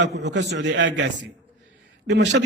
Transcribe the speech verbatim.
wuxuu ka socday aagaasi dhimashada